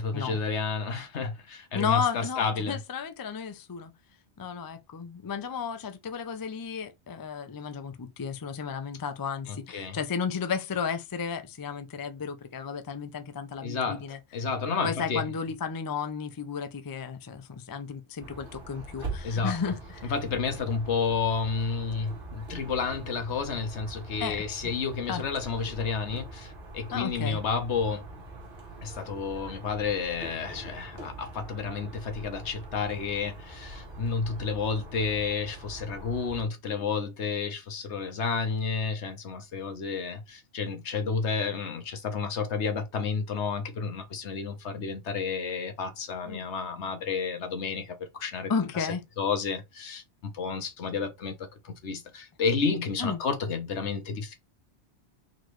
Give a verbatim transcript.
stato no. vegetariano, è no, rimasta no, stabile. Stranamente da noi nessuno. No, no, ecco. Mangiamo, cioè, tutte quelle cose lì eh, le mangiamo tutti, nessuno si è mai lamentato, anzi. Okay. Cioè, se non ci dovessero essere, si lamenterebbero perché, vabbè, talmente anche tanta l'abitudine. Esatto, esatto. No, no, Poi infatti... sai, quando li fanno i nonni, figurati che, cioè, sono sempre quel tocco in più. Esatto. Infatti per me è stato un po' mh, tribolante la cosa, nel senso che eh. sia io che mia sorella siamo vegetariani e quindi ah, okay. mio babbo... è stato, mio padre, cioè, ha, ha fatto veramente fatica ad accettare che non tutte le volte ci fosse il ragù, non tutte le volte ci fossero le lasagne, cioè insomma queste cose, cioè, c'è dovuta, c'è stata una sorta di adattamento, no? Anche per una questione di non far diventare pazza mia ma- madre la domenica per cucinare trentasette Ok. cose, un po' insomma di adattamento da quel punto di vista. E lì che mi sono Mm. accorto che è veramente difficile